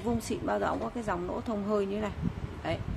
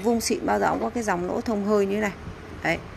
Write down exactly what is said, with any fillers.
Vung xịn bao giờ cũng có cái dòng lỗ thông hơi như thế này. Đấy.